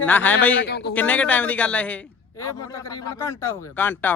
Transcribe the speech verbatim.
ਨਾ ਹੈ ਬਈ ਕਿੰਨੇ ਕ ਟਾਈਮ ਦੀ ਗੱਲ ਹੈ ਇਹ ਇਹ ਤਕਰੀਬਨ ਘੰਟਾ ਹੋ ਗਿਆ ਘੰਟਾ